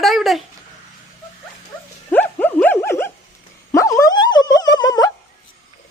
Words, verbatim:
ഇവിടെ